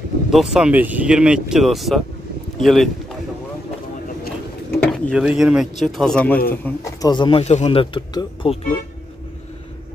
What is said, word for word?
to'qson besh yigirma ikki do'stlar. Yili yili yigirma ikki toza magnitofon. Toza magnitofon deb turibdi, pultli.